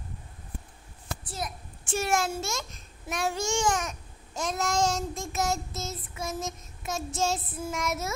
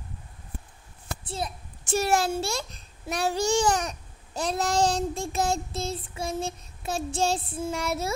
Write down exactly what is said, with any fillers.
చూడండి నవి ఎలా ఎంటిక తీసుకొని కట్ చేస్తున్నారు.